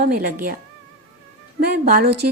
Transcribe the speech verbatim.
में लग गया। मैं बालोचीत